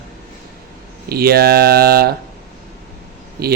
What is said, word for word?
ya